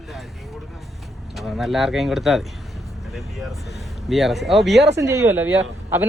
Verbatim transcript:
നല്ല ആർക്കെങ്കിലും കൊടുത്താൽ മതി. ബി ആർ എസ് ഓ ബി ആർ എസും ചെയ്യുമല്ലോ.